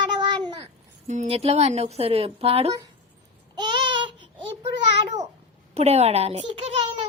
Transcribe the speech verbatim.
ఎట్లా వాడినా ఒకసారి పాడు. ఇప్పుడు ఇప్పుడే వాడాలి.